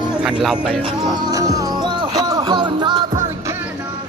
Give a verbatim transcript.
พันเราไปพันเรา